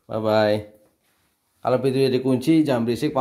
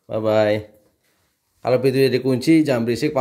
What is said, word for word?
Bye bye. Kalau pintu dikunci jangan berisik.